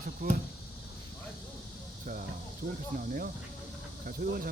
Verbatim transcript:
자, 좋은 패스 나오네요. 자, 조용히